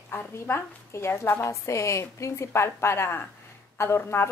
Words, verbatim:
arriba, que ya es la base principal para adornarlo.